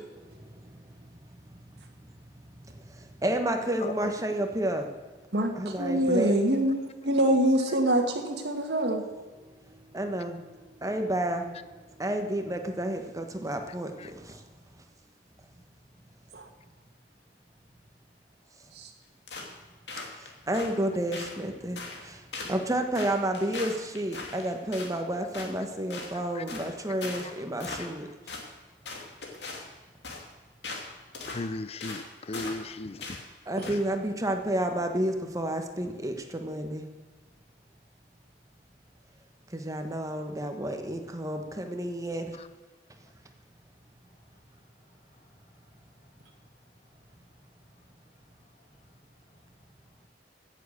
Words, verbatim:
And my cousin Marshay up here. Mark, like, you, you know you send our chicken tenders up. I know. I ain't buy. I ain't did that because I had to go to my appointment. I ain't go there nothing. I'm trying to pay all my bills, shit. I got to pay my Wi-Fi, my cell phone, my trash, and my shit. Pay that shit. Pay that shit. I be, I be trying to pay all my bills before I spend extra money. Because y'all know I only got one income coming in.